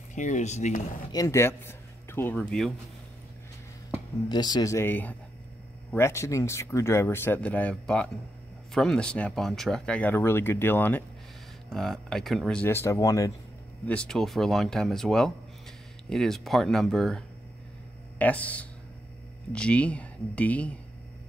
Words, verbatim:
Here's the in-depth tool review. This is a ratcheting screwdriver set that I have bought from the Snap-on truck. I got a really good deal on it. Uh, I couldn't resist. I've wanted this tool for a long time as well. It is part number S G D